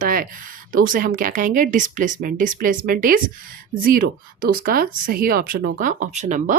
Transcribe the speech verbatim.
सकता है, तो उसे हम क्या कहेंगे, डिस्प्लेसमेंट। डिस्प्लेसमेंट इज ज़ीरो, तो उसका सही ऑप्शन होगा ऑप्शन नंबर